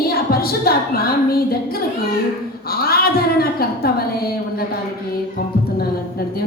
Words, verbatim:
ఆ పరిశుద్ధాత్మ మీ దగ్గరకు ఆదరణకర్త వలె ఉండటానికి పంపుతున్నాను అంటున్నాడు దేవుడు.